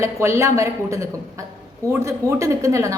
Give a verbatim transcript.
കൊല്ലാൻ വരെ കൂട്ടു നിൽക്കും. കൂട്ട് കൂട്ടു നിൽക്കുന്നില്ല